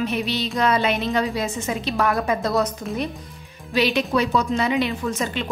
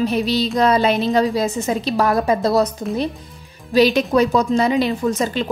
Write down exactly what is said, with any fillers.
హెవీగా లైనింగ్ అవి వేసేసరికి బాగా పెద్దగా వస్తుంది. వెయిట్ ఎక్కువైపోతుందని నేను ఫుల్ సర్కిల్